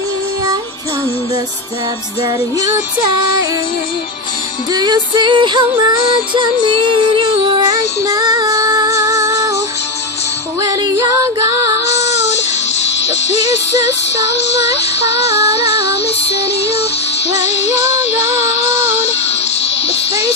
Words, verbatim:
I count the steps that you take. Do you see how much I need you right now? When you're gone, the pieces of my heart are missing you. When you're gone, the face